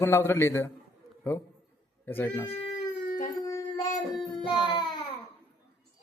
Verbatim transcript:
लावत राहिली इथं हो या साईडनं